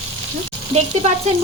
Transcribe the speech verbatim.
দেখতে পাচ্ছেন